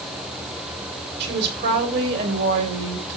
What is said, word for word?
She was proudly and royally